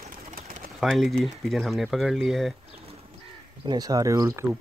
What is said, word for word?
Finally जी pigeon हमने पकड़ लिया है अपने सारे उड़ के ऊपर।